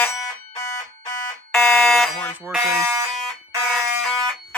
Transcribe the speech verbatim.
That horn's working.